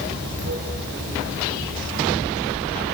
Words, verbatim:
(no speech)